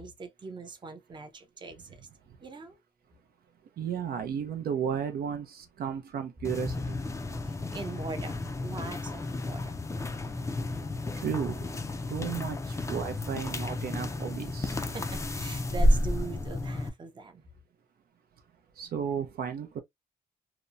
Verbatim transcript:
ways that humans want magic to exist, you know? Yeah, even the wired ones come from curiosity. In boredom, lots of boredom. True, too much Wi Fi, not enough hobbies. That's the root of half of them. So, final question.